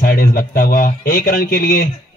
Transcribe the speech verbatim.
third is लगता हुआ एक रन के लिए